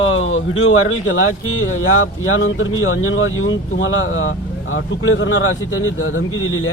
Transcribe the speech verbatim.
Video viral केला की या यानंतर मी अंजनगाव येऊन तुम्हाला तुकडे करणार अशी त्यांनी धमकी दिलेली आहे।